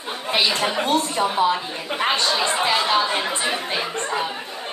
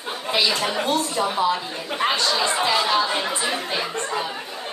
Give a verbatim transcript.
that you can move your body and actually stand up and do things. Um,